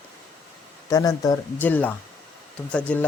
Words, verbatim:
त्यानंतर जिल्हा, तुमचा जिल्हा